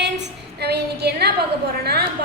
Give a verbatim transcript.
நம்ம இன்னைக்கு என்ன பார்க்க போறோம்னா